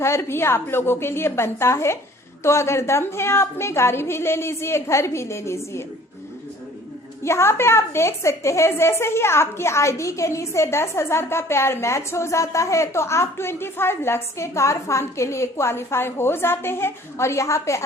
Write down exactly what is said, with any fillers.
घर भी आप लोगों के लिए बनता है। तो अगर दम है आप में, गाड़ी भी ले लीजिए, घर भी ले लीजिए। यहाँ पे आप देख सकते हैं जैसे ही आपकी आईडी के नीचे दस हजार का पेयर मैच हो जाता है तो आप पच्चीस लाख के कार फंड के लिए क्वालिफाई हो जाते हैं। और यहाँ पे